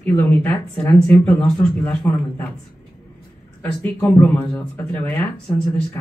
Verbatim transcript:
i la unitat seran sempre els nostres pilars fonamentals. Estic compromesa a treballar sense descans.